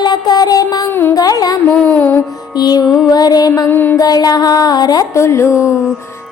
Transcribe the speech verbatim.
పలకరే మంగళము, ఇవ్వరే మంగళహారతులు.